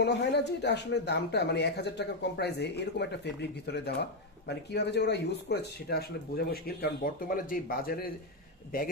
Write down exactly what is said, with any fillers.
মনে হয় না যে এটা আসলে দামটা মানে এক হাজার টাকার কম প্রাইসে এরকম একটা ফেব্রিক ভিতরে দেওয়া, মানে কিভাবে যে ওরা ইউজ করেছে সেটা আসলে বোঝা মুশকিল। কারণ বর্তমানে যে বাজারে ব্যাগ